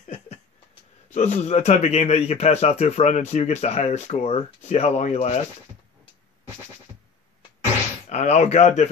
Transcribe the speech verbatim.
So this is a type of game that you can pass off to a friend and see who gets the higher score. See how long you last. And oh god,